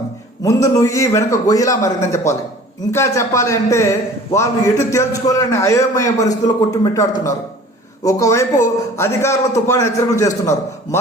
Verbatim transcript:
ముందు నుయ్యి వెనక గొయ్యిలా మారిందని చెప్పాలి. ఇంకా చెప్పాలి అంటే వాళ్ళు ఎటు తేల్చుకోలేని అయోమయ పరిస్థితుల్లో కొట్టుమిట్టాడుతున్నారు. ఒకవైపు అధికారులు తుఫాను హెచ్చరికలు చేస్తున్నారు,